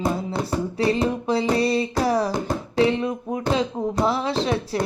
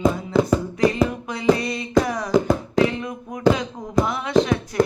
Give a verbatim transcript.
మనసు తెలుపలేక తెలుపుటకు భాష